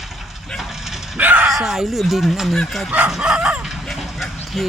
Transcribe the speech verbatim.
ทรายหรือดินอันนี้ก็เท